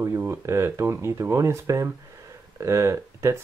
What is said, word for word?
so you uh, don't need Iranian spam. Uh, that's